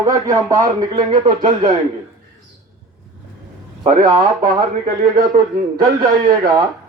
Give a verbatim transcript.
होगा कि हम बाहर निकलेंगे तो जल जाएंगे। अरे आप बाहर निकलिएगा तो जल जाइएगा,